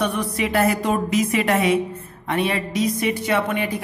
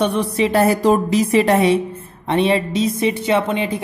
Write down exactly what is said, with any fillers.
जो सेट आहे तो डी सेट आहे आणि या डी सेटचे आपण या ठिकाणी